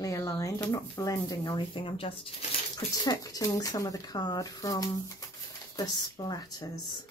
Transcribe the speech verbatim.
aligned. I'm not blending or anything, I'm just protecting some of the card from the splatters.